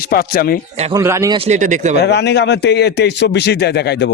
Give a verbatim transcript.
পাচ্ছি আমি এখন রানিং আসলে এটা দেখতে পাবো রানিং আমি তেইশ চব্বিশ দেখাই দেবো